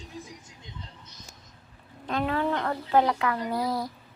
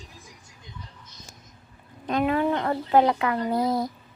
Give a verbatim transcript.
Nanonood pala kami.